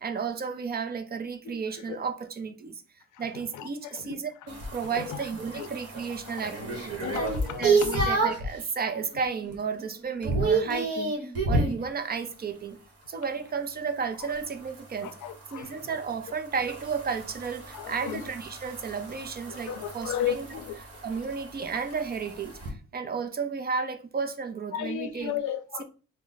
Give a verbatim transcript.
And also we have like a recreational opportunities, that is each season provides the unique recreational activities. As we said, like uh, sky- skiing or the swimming or hiking or even ice skating. So when it comes to the cultural significance, seasons are often tied to a cultural and the traditional celebrations, like fostering the community and the heritage. And also we have like personal growth when we take